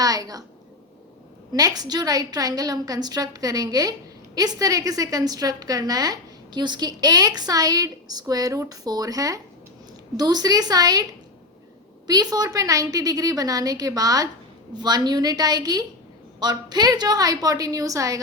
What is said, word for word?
आएगा। नेक्स्ट जो right triangle हम कंस्ट्रक्ट करेंगे इस तरीके से कंस्ट्रक्ट करना है कि उसकी एक साइड स्क्वायर रूट फोर है, दूसरी साइड पी फोर पे नाइन्टी डिग्री बनाने के बाद वन यूनिट आएगी और फिर जो हाइपोटेन्यूज आएगा